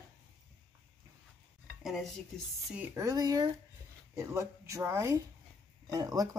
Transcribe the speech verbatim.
And as you could see earlier, it looked dry and it looked